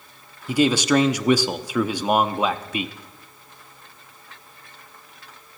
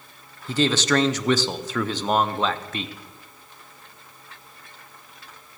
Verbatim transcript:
He gave a strange whistle through his long black beak.